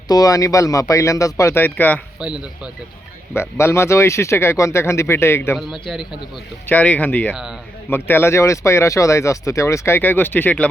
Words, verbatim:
तो आणि बलमा पहिल्यांदाच पळतायत का? पहिल्यांदाच पळतात. बर, बलमाचं वैशिष्ट्य काय? कोणत्या खांदी पेट आहे? एकदम बलमा चारी खांदी पळतो. चारी खांदी आहे. मग त्याला ज्यावेळेस पैरा शोधायचा असतो त्यावेळेस काय काय गोष्टी शेटला